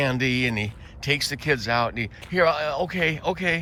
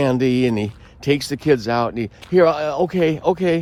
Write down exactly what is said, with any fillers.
Andy, and he takes the kids out, and he, here, okay, okay.